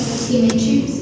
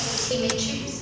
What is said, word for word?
images